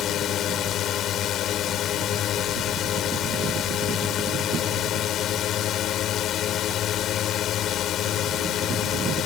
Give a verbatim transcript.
(no speech)